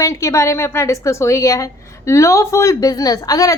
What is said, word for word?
के बारे में अपना डिस्कस हो ही गया है। लॉफुल बिजनेस, अगर